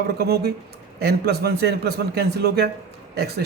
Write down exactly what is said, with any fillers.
पर कम हो गई, एन प्लस वन से एन प्लस वन कैंसिल हो गया, एक्स